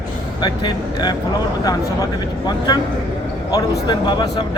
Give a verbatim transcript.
ਇੱਥੇ ਫਲੋਰ ਵਿਧਾਨ ਸਭਾ ਦੇ ਵਿੱਚ ਪਹੁੰਚਣ ਔਰ ਉਸ ਦਿਨ ਬਾਬਾ ਸਾਹਿਬ